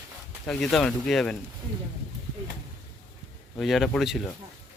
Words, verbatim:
চাক যেতে হবে না, ঢুকে যাবেন। ওই জায়গাটা পড়েছিল।